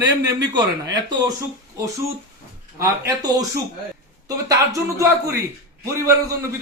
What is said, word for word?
এমনি এমনি করে না, এত অসুখ ওষুধ আর এত অসুখ। তবে তার জন্য দোয়া করি, পরিবারের জন্য।